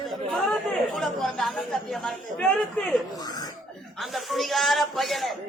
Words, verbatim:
அந்த குடிகார பையனை